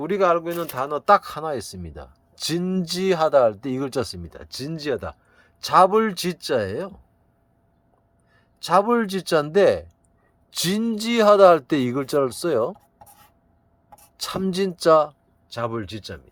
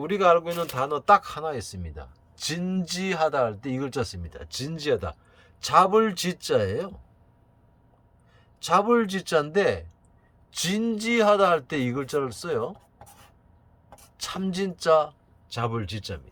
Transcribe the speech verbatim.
우리가 알고 있는 단어 딱 하나 있습니다. 진지하다 할 때 이걸 썼습니다. 진지하다. 잡을 지자예요. 잡을 지자인데 진지하다 할 때 이걸 자를 써요. 참진자, 잡을 지자입니다.